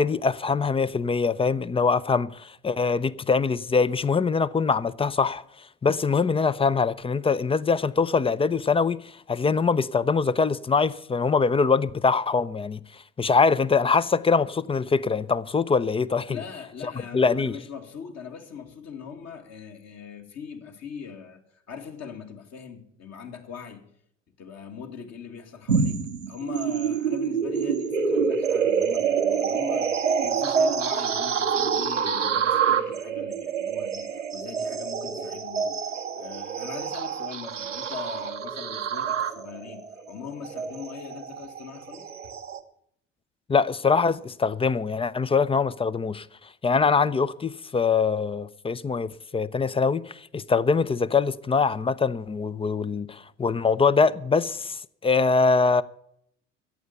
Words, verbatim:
دي افهمها مية في المية، فاهم ان هو افهم آه، دي بتتعمل ازاي. مش مهم ان انا اكون ما عملتها صح، بس المهم ان انا افهمها. لكن انت الناس دي عشان توصل لاعدادي وثانوي هتلاقي ان هم بيستخدموا الذكاء الاصطناعي في ان هم بيعملوا الواجب بتاعهم يعني. مش عارف انت، انا حاسك كده مبسوط من الفكرة، انت مبسوط ولا ايه؟ طيب لا عشان ما لا انا انا مش تقلقنيش. مبسوط، انا بس مبسوط ان هم آه، آه، في يبقى في آه، عارف انت لما تبقى فاهم، لما يبقى عندك وعي، تبقى مدرك ايه اللي بيحصل حواليك. هم انا بالنسبه لي هي دي الفكره الناجحه اللي هم بيعملوها، ان هم يضيفوا زياده الوعي وهم عارفين ايه مدى خطوره الحاجه اللي بيعملوها دي، وازاي دي حاجه ممكن تساعدهم. آه، انا عايز اسالك سؤال، مثلا انت مثلا واخواتك الصغيرين عمرهم ما استخدموا اي اداه ذكاء اصطناعي خالص؟ لا الصراحة استخدموا، يعني انا مش هقول لك ان هو ما استخدموش. يعني انا انا عندي اختي في في اسمه ايه في تانية ثانوي، استخدمت الذكاء الاصطناعي عامة وال- وال- والموضوع ده. بس آه،